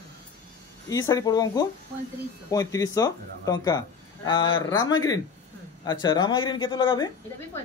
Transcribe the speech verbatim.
ई साड़ी पड़ो हमको पैंतीस सौ टंका रामा ग्रीन अच्छा रामा ग्रीन केते लगाबे